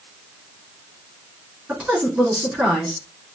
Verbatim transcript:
A pleasant little surprise.